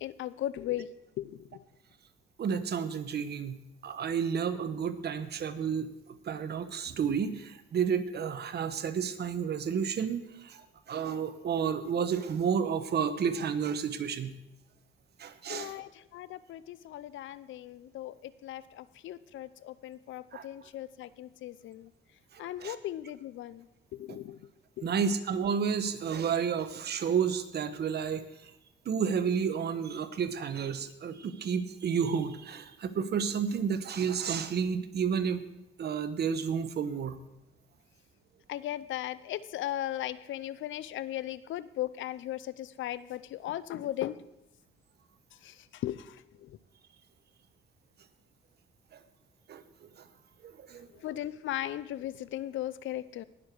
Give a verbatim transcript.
in a good way. Oh, that sounds intriguing. I love a good time travel paradox story. Did it uh, have satisfying resolution, uh, or was it more of a cliffhanger situation? Yeah, it had a pretty solid ending, though it left a few threads open for a potential second season. I'm hoping they do one. Nice. I'm always uh, wary of shows that rely too heavily on uh, cliffhangers uh, to keep you hooked. I prefer something that feels complete, even if uh, there's room for more. I get that. It's uh, like when you finish a really good book and you're satisfied, but you also wouldn't. Wouldn't mind revisiting those characters.